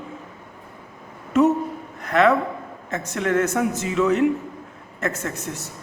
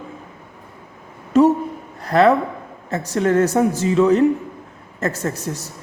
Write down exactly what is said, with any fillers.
to have acceleration zero in x-axis.